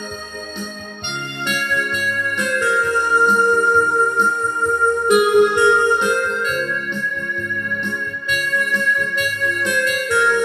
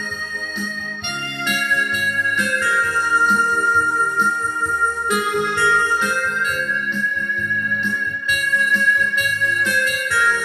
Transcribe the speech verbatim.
(no speech)